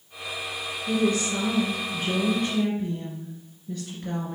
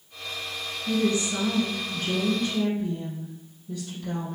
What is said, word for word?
He would sign Joey Champion, Mister Dollar.